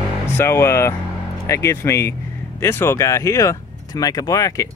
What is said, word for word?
So uh, that gives me this little guy here to make a bracket.